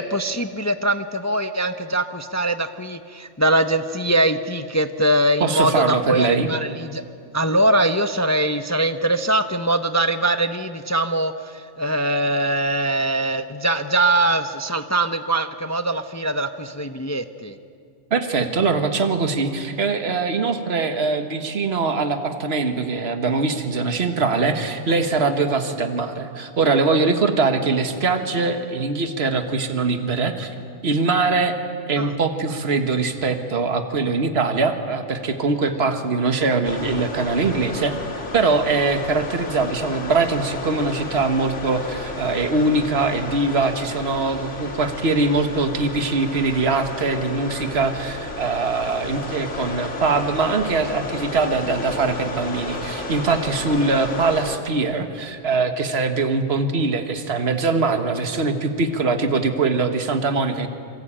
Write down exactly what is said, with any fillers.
è possibile tramite voi anche già acquistare da qui, dall'agenzia, i ticket in Posso modo da poi arrivare lì? Allora io sarei, sarei interessato in modo da arrivare lì, diciamo, eh, già, già saltando in qualche modo alla fila dell'acquisto dei biglietti. Perfetto, allora facciamo così. Eh, eh, inoltre, eh, vicino all'appartamento che abbiamo visto in zona centrale, lei sarà a due passi dal mare. Ora le voglio ricordare che le spiagge in Inghilterra qui sono libere, il mare è un po' più freddo rispetto a quello in Italia, eh, perché comunque è parte di un oceano, il canale inglese, però è caratterizzato, diciamo, Brighton siccome è una città molto eh, è unica, è viva, ci sono quartieri molto tipici, pieni di arte, di musica, eh, in, con pub, ma anche attività da, da, da fare per bambini. Infatti sul Palace Pier, eh, che sarebbe un pontile che sta in mezzo al mare, una versione più piccola tipo di quello di Santa Monica